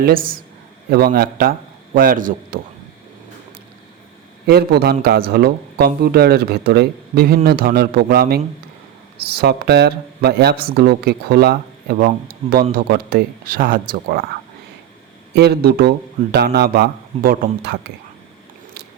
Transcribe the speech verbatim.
Wireless এবং একটা ওয়্যারযুক্ত। এর প্রধান কাজ হলো কম্পিউটারের ভেতরে বিভিন্ন ধরনের প্রোগ্রামিং সফটওয়্যার বা অ্যাপসগুলোকে খোলা এবং বন্ধ করতে সাহায্য করা। এর দুটো ডানা বা বটম থাকে।